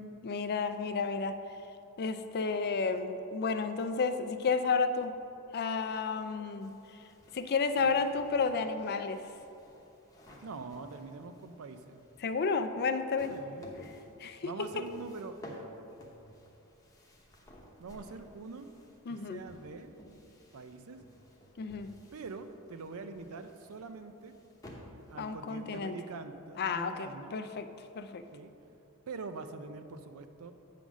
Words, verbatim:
Mira, mira, mira. Este, bueno, entonces, si quieres ahora tú. Am, si quieres ahora tú, pero de animales. No, terminemos con países. ¿Seguro? Bueno, está bien. Sí. Vamos a hacer uno, pero... Vamos a hacer uno que uh-huh. sea de países, uh-huh. pero te lo voy a limitar solamente a un continente. continente. Ah, ok, perfecto, perfecto. ¿Sí? Pero vas a tener, por supuesto,